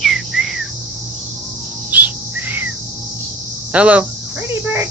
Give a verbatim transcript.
Hello. Pretty bird.